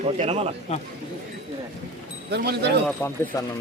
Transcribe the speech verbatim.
ఓకేనా మళ్ళీ పంపిస్తాను.